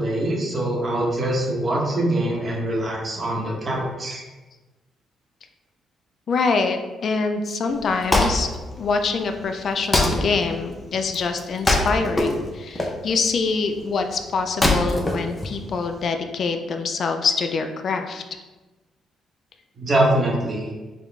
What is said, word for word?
play, so I'll just watch a game and relax on the couch. Right, and sometimes watching a professional game is just inspiring. You see what's possible when people dedicate themselves to their craft. Definitely.